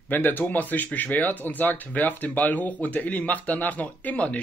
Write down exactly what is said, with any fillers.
Wenn der Thomas sich beschwert und sagt, werf den Ball hoch und der Illy macht danach noch immer nichts.